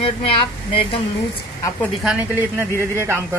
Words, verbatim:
minute में आप मैं एकदम लूज आपको दिखाने के लिए इतना धीरे धीरे काम कर